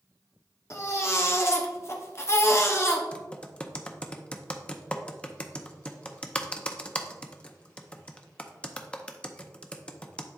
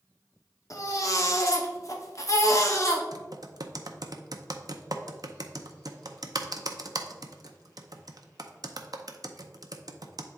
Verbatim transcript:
(no speech)